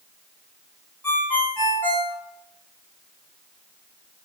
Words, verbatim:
(no speech)